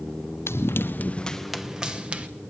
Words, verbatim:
(no speech)